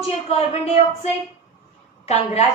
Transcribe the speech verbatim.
Carbon dioxide. Congratulations.